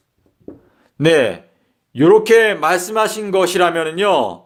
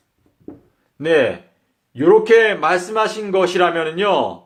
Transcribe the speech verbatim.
네, 요렇게 말씀하신 것이라면요